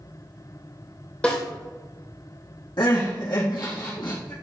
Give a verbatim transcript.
(no speech)